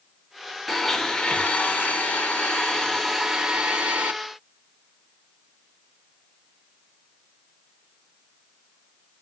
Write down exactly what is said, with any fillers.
(no speech)